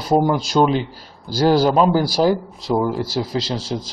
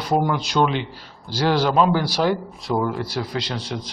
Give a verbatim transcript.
performance surely there is a pump inside, so its efficiency